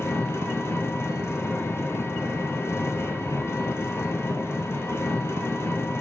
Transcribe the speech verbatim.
(no speech)